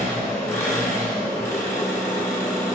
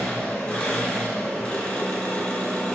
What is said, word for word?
(no speech)